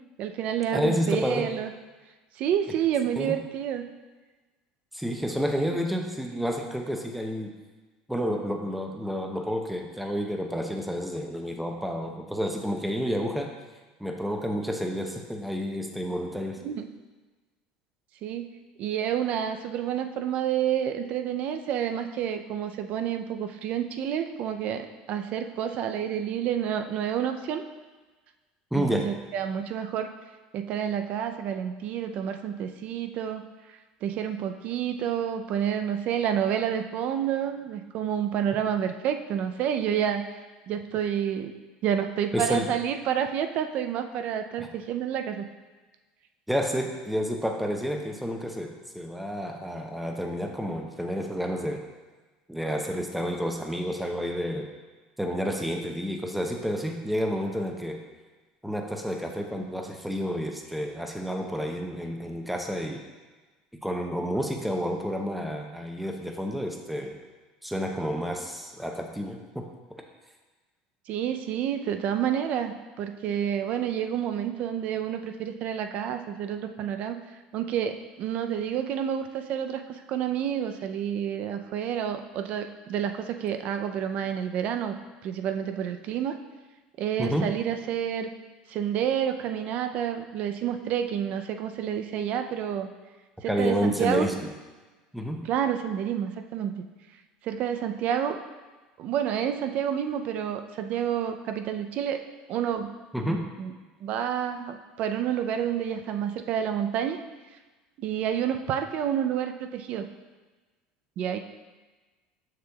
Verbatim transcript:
Y al final le da ¿Han con hecho esto para dos? pelo. Sí, sí, es muy Sí, divertido. sí, que suena genial. De hecho, sí, más creo que sí hay. Bueno, lo, lo, lo, lo- lo poco que hago ahí de reparaciones a veces de, de mi ropa o, o cosas así como que hilo y aguja me provocan muchas heridas ahí este, involuntarias. Sí, y es una súper buena forma de entretenerse, además que como se pone un poco frío en Chile, como que hacer cosas al aire libre no, no es una opción, Mm, ya. entonces queda mucho mejor estar en la casa calentito, tomarse un tecito, tejer un poquito, poner, no sé, la novela de fondo, es como un panorama perfecto, no sé, yo ya, ya estoy, ya no estoy para Eso, salir para fiestas, estoy más para estar tejiendo en la casa. ya sé, ya sé, pa- pareciera que eso nunca se, se va a, a terminar como tener esas ganas de, de hacer estar ahí con los amigos, algo ahí de terminar el siguiente día y cosas así, pero sí, llega el momento en el que una taza de café cuando hace frío y este, haciendo algo por ahí en, en- en casa y, y con o música o algún programa ahí de, de fondo, este, suena como más atractivo. Sí, sí, de todas maneras, porque bueno, llega un momento donde uno prefiere estar en la casa, hacer otros panoramas, aunque no te digo que no me gusta hacer otras cosas con amigos, salir afuera, o- otra de las cosas que hago, pero más en el verano, principalmente por el clima, es Ujú. salir a hacer senderos, caminatas, le decimos trekking, no sé cómo se le dice allá, pero Acá cerca le de llaman Santiago, senderismo. Ujú. claro, senderismo, exactamente. Cerca de Santiago, bueno, es Santiago mismo, pero Santiago, capital de Chile, uno Ujú. va para unos lugares donde ya están más cerca de la montaña y hay unos parques o unos lugares protegidos. Y hay